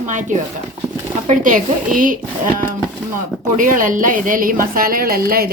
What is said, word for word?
മാറ്റി വെക്കാം. അപ്പോഴത്തേക്ക് ഈ പൊടികളെല്ലാം ഇതിൽ, ഈ മസാലകളെല്ലാം ഇതിൽ